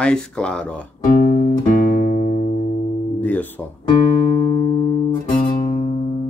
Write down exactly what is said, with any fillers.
mais claro, ó. Desço, ó.